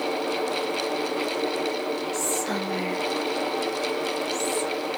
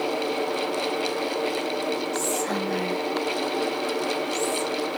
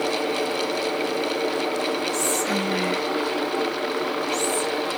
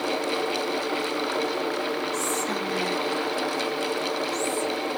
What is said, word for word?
summer.